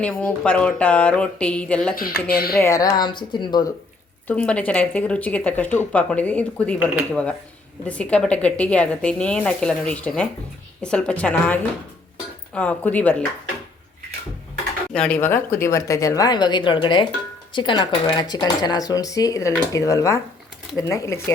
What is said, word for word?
ನೀವು ಪರೋಟ ರೋಟಿ ಇದೆಲ್ಲ ತಿಂತೀನಿ ಅಂದರೆ ಆರಾಮ್ಸೆ ತಿನ್ಬೋದು. ತುಂಬಾ ಚೆನ್ನಾಗಿರುತ್ತೆ. ರುಚಿಗೆ ತಕ್ಕಷ್ಟು ಉಪ್ಪು ಹಾಕ್ಕೊಂಡಿದ್ದೀನಿ. ಇದು ಕುದಿ ಬರಬೇಕು. ಇವಾಗ ಇದು ಸಿಕ್ಕಾಬಟ್ಟೆ ಗಟ್ಟಿಗೆ ಆಗುತ್ತೆ. ಇನ್ನೇನು ಹಾಕಿಲ್ಲ ನೋಡಿ, ಇಷ್ಟೇ. ಇದು ಸ್ವಲ್ಪ ಚೆನ್ನಾಗಿ ಕುದಿ ಬರಲಿ ನೋಡಿ. ಇವಾಗ ಕುದಿ ಬರ್ತಾಯಿದೆ ಅಲ್ವಾ. ಇವಾಗ ಇದ್ರೊಳಗಡೆ ಚಿಕನ್ ಹಾಕೋಬೇಡ. ಚಿಕನ್ ಚೆನ್ನಾಗಿ ಸುಣಿಸಿ ಇದರಲ್ಲಿ ಇಟ್ಟಿದ್ವಲ್ವ, ಇದನ್ನು ಇಲ್ಲಿಗೆ